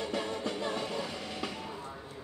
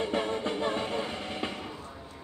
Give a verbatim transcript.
(no speech)